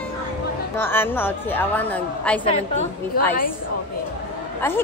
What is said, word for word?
No, I'm not a kid. I want an ice lemon tea with ice. ice. Okay. I hate